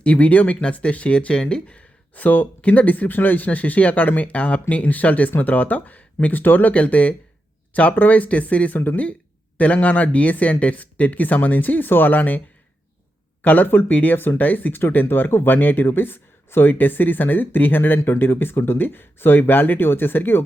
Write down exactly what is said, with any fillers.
ఈ వీడియో మీకు నచ్చితే షేర్ చేయండి. సో కింద డిస్క్రిప్షన్లో ఇచ్చిన శశి అకాడమీ యాప్ని ఇన్స్టాల్ చేసుకున్న తర్వాత మీకు స్టోర్లోకి వెళ్తే చాప్టర్ వైజ్ టెస్ట్ సిరీస్ ఉంటుంది, తెలంగాణ డిఎస్సి అండ్ టెట్ టెట్కి సంబంధించి. సో అలానే కలర్ఫుల్ పీడిఎఫ్స్ ఉంటాయి సిక్స్ టు టెన్త్ వరకు, వన్ ఎయిటీ రూపీస్. సో ఈ టెస్ట్ సిరీస్ అనేది త్రీ హండ్రెడ్ అండ్ ట్వంటీ రూపీస్కి ఉంటుంది. సో ఈ వ్యాలిడిటీ వచ్చేసరికి